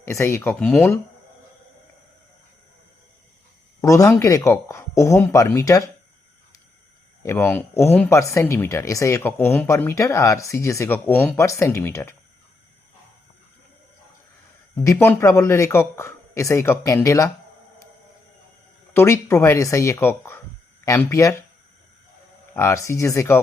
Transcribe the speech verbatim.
SI একক মোল, রোধাঙ্কের একক ohm per metre এবং ওহম পার সেন্টিমিটার। এসআই একক ওহম পার মিটার আর সিজিএস একক ওহম পার সেন্টিমিটার। দীপন প্রাবল্যের একক এসআই একক ক্যান্ডেলা, তড়িৎ প্রবাহের এসআই একক অ্যাম্পিয়ার আর সিজিএস একক